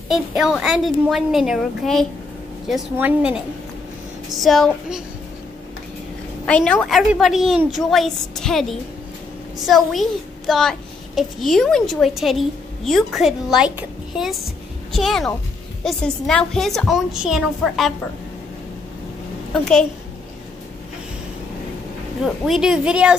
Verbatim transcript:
It, it'll end in one minute, okay? Just one minute. So, I know everybody enjoys Teddy. So we thought if you enjoy Teddy, you could like his channel. This is now his own channel forever. Okay? We do videos